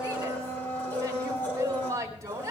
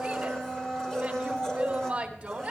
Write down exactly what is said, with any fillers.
(no speech)